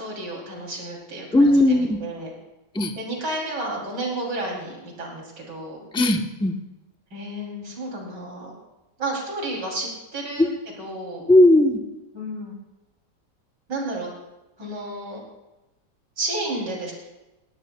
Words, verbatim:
トーリーを楽しむっていうう感じで見ーん。て、ええ。で、にかいめはごねんごぐらいに見たんですけど、ええ、うん。ええ、そうだな。まあ、ストーリーは知ってるけど、うーん。うん、なんだろう、あの、シーンでです